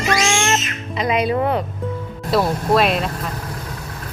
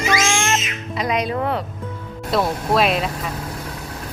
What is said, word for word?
ครับอะไรลูกส่งกล้วยนะคะ